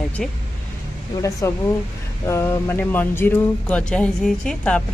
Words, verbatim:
एगुड़ा सब माने मंजीरू गजा हो